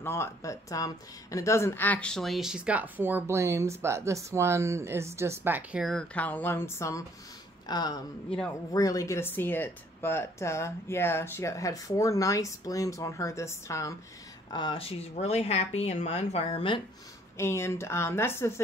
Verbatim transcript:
not, but um and it doesn't actually, she's got four blooms, but this one is just back here kind of lonesome. Um you don't really get to see it, but uh yeah, she got, had four nice blooms on her this time. Uh she's really happy in my environment, and um that's the thing.